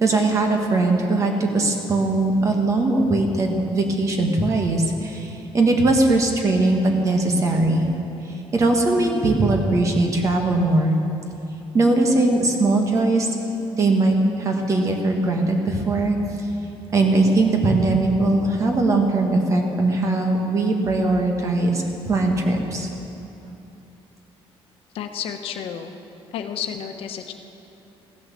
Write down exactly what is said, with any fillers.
Because I had a friend who had to postpone a long-awaited vacation twice, and it was frustrating but necessary. It also made people appreciate travel more, noticing small joys they might have taken for granted before. And I think the pandemic will have a long-term effect on how we prioritize planned trips. That's so true. I also noticed a